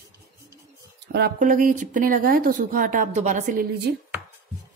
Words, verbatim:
और आपको लगे ये चिपकने लगा है तो सूखा आटा आप दोबारा से ले लीजिए।